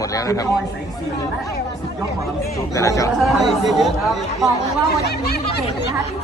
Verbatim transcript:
หมดแล้วนะครับแต่ละช่องบอกว่าวันนี้เด็กนะคะ